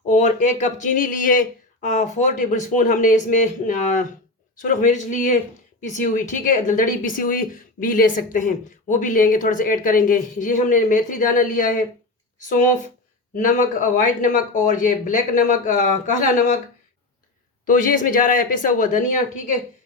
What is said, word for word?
और एक कप चीनी ली है, फोर टेबल स्पून हमने इसमें सुरख मिर्च ली है पिसी हुई, ठीक है, दलदड़ी पिसी हुई भी ले सकते हैं, वो भी लेंगे, थोड़ा सा ऐड करेंगे। ये हमने मेथी दाना लिया है, सौंफ, नमक, वाइट नमक और ये ब्लैक नमक, काला नमक। तो ये इसमें जा रहा है पिसा हुआ धनिया, ठीक है,